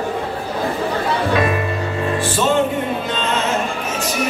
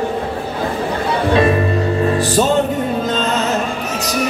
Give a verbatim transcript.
Zor günler geçirdim.